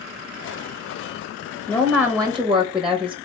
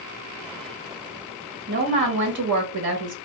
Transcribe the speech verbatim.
No man went to work without his